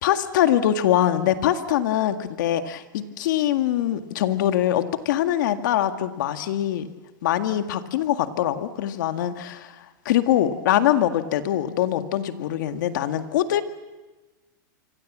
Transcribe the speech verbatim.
파스타류도 좋아하는데 파스타는 근데 익힘 정도를 어떻게 하느냐에 따라 좀 맛이 많이 바뀌는 것 같더라고. 그래서 나는 그리고 라면 먹을 때도 너는 어떤지 모르겠는데 나는 꼬들